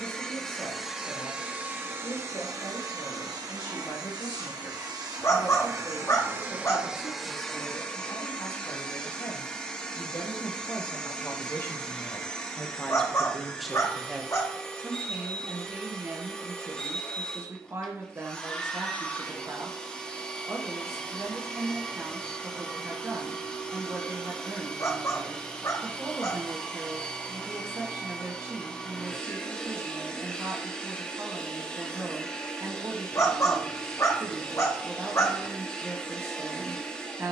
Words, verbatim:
simplicity itself, set up, is set by its owners and chewed by her dressmakers. And especially, so by the suitcase owner that she hadn't asked flavor in the pen. You better think twice on what propositions you make. My clients with a blue shake her head. Some came and paid men for the tribute which was required of them by the statutes of the craft. Others rendered on the account of what they had done and what they had earned from each other. The whole of them were killed, with the exception of their chief, who was taken prisoner and brought before the colony of Bordeaux and ordered to be tribute without knowing their first name.